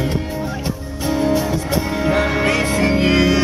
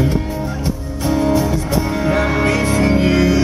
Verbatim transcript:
(no speech)